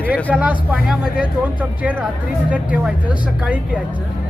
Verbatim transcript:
एक ग्लास पाण्यामध्ये दोन चमचे रात्री भिजत ठेवायचं, सकाळी प्यायचं.